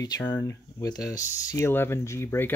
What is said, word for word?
Return with a C eleven G breakout.